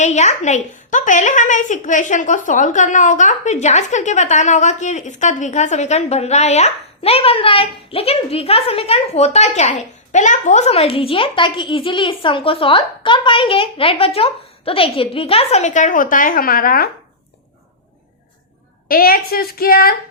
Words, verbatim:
या नहीं। तो पहले हमें इस इक्वेशन को सॉल्व करना होगा, फिर जांच करके बताना होगा कि इसका द्विघात समीकरण बन रहा है या नहीं बन रहा है। लेकिन द्विघात समीकरण होता क्या है पहले आप वो समझ लीजिए ताकि इजीली इस सम को सॉल्व कर पाएंगे। राइट बच्चों, तो देखिए द्विघात समीकरण होता है हमारा ए एक्स स्क्वायर